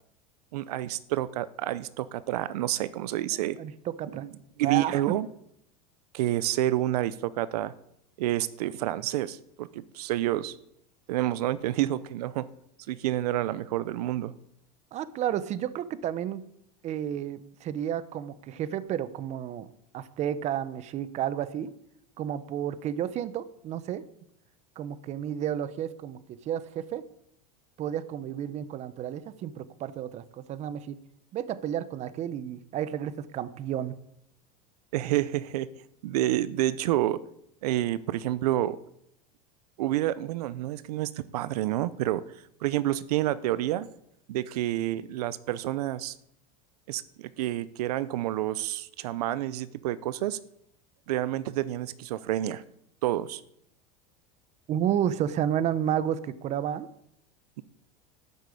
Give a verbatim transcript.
un aristócrata, no sé cómo se dice, aristócrata griego, ah. que ser un aristócrata este, francés, porque pues, ellos tenemos, ¿no?, entendido que no, su higiene no era la mejor del mundo. Ah, claro, sí, yo creo que también eh, sería como que jefe, pero como azteca, mexica, algo así, como porque yo siento, no sé, como que mi ideología es como que si eras jefe, podías convivir bien con la naturaleza sin preocuparte de otras cosas, nada más decir, vete a pelear con aquel y ahí regresas campeón. De, de hecho, eh, por ejemplo, hubiera, bueno, no es que no esté padre, ¿no? Pero, por ejemplo, se tiene la teoría de que las personas es, que, que eran como los chamanes y ese tipo de cosas, realmente tenían esquizofrenia, todos. Uy, o sea, ¿no eran magos que curaban?